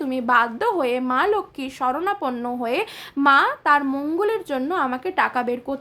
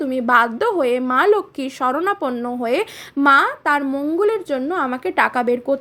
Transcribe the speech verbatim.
তুমি বাধ্য হয়ে মা লক্ষ্মীর শরণাপন্ন হয়ে মা তার মঙ্গলের জন্য আমাকে টাকা বের করতে